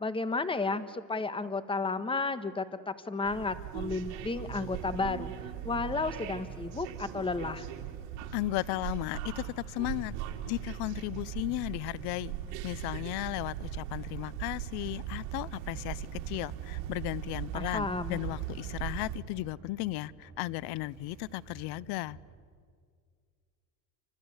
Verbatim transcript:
Bagaimana ya supaya anggota lama juga tetap semangat membimbing anggota baru, walau sedang sibuk atau lelah? Anggota lama itu tetap semangat jika kontribusinya dihargai, misalnya lewat ucapan terima kasih atau apresiasi kecil. Bergantian peran dan Paham. waktu istirahat itu juga penting ya, agar energi tetap terjaga.